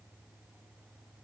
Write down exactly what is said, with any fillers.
(no speech)